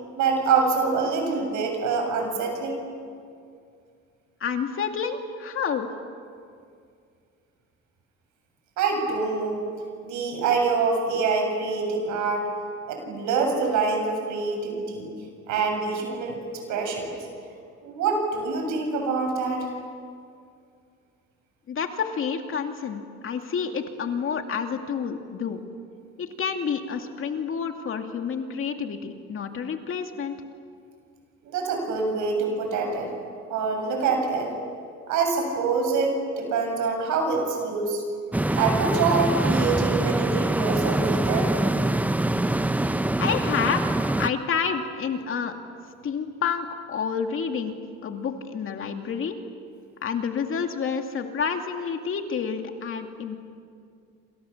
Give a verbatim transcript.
but also a little bit uh, unsettling. Unsettling? How? I don't know. The idea of A I creating art that blurs the lines of creativity and the human expressions. What do you think about that? That's a fair concern. I see it a more as a tool, though. It can be a springboard for human creativity, not a replacement. That's a good way to put at it, or look at it. I suppose it depends on how it's used. Have you tried creating anything yourself yet? I have. I typed in a steampunk while reading a book in the library, and the results were surprisingly detailed and